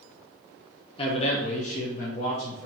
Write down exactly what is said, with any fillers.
Evidently, she had been watching for